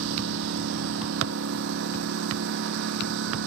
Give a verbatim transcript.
(no speech)